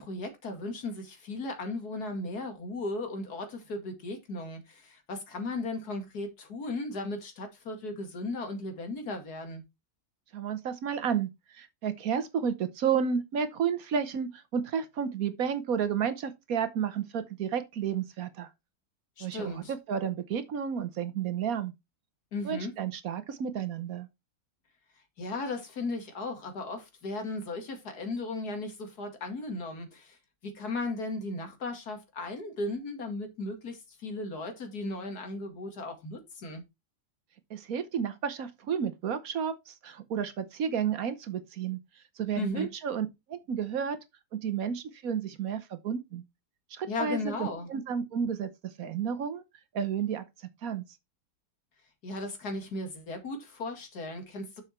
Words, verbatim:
Projekt, da wünschen sich viele Anwohner mehr Ruhe und Orte für Begegnungen. Was kann man denn konkret tun, damit Stadtviertel gesünder und lebendiger werden? Schauen wir uns das mal an. Verkehrsberuhigte Zonen, mehr Grünflächen und Treffpunkte wie Bänke oder Gemeinschaftsgärten machen Viertel direkt lebenswerter. Solche Orte Stimmt. fördern Begegnungen und senken den Lärm. So entsteht Mhm. ein starkes Miteinander. Ja, das finde ich auch, aber oft werden solche Veränderungen ja nicht sofort angenommen. Wie kann man denn die Nachbarschaft einbinden, damit möglichst viele Leute die neuen Angebote auch nutzen? Es hilft, die Nachbarschaft früh mit Workshops oder Spaziergängen einzubeziehen. So werden Mhm. Wünsche und Bedenken gehört und die Menschen fühlen sich mehr verbunden. Ja, Schrittweise genau. gemeinsam umgesetzte Veränderungen erhöhen die Akzeptanz. Ja, das kann ich mir sehr gut vorstellen. Kennst du